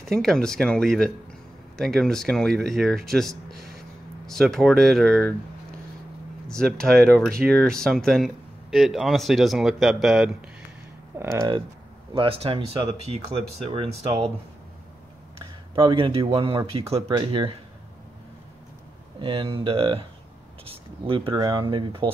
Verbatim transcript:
I think I'm just gonna leave it. I think I'm just gonna leave it here. Just support it or zip tie it over here, something. It honestly doesn't look that bad. Uh, last time you saw the P-clips that were installed. Probably gonna do one more P-clip right here and uh, just loop it around, maybe pull